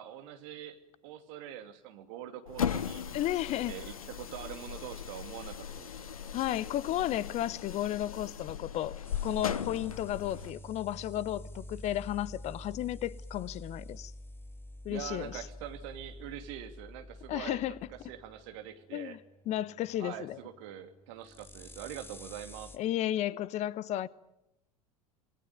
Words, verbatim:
同じオーストラリアのしかもゴールドコーストに、ねえー、行ったことある者同士とは思わなかった。はい、ここまで詳しくゴールドコーストのこと、このポイントがどうっていう、この場所がどうって特定で話せたの初めてかもしれないです。嬉しいです。なんか久々に嬉しいです。なんかすごい懐かしい話ができて懐かしいですね、はい、すごく楽しかったです。ありがとうございます。いえいえ、こちらこそ。